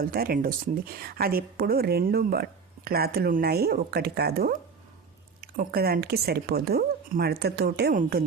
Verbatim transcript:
కొలత రెండు వస్తుంది. అది ఎప్పుడు రెండు క్లాతులు ఉన్నాయి, ఒక్కటి కాదు, ఒక్కదానికి సరిపోదు, మడతతోటే ఉంటుంది.